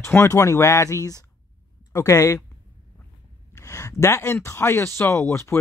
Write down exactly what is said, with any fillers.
twenty twenty Razzies. Okay? That entire show was put